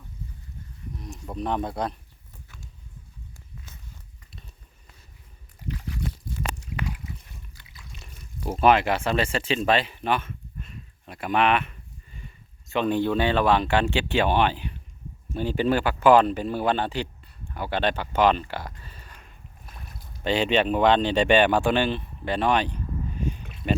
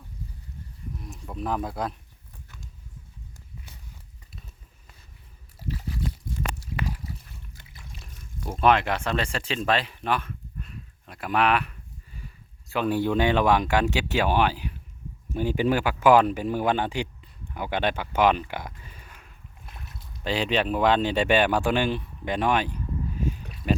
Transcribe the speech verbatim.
บ่มน้ำไปก่อนปลูกอ้อยก็สำเร็จเสร็จสิ้นไปเนาะแล้วก็มาช่วงนี้อยู่ในระหว่างการเก็บเกี่ยวอ้อยมื้อนี้เป็นมื้อพักผ่อนเป็นมื้อวันอาทิตย์เอาก็ได้พักผ่อนก็ไปเฮ็ดเวียกเมื่อวานนี่ได้แบะมาตัวนึงแบะน้อยแบะ